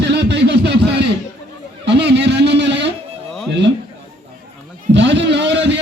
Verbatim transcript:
ఇలా పైకి వస్తే ఒకసారి అమ్మ మీరు రండి అమ్మ ఇలాగా జాజు నాగరాజు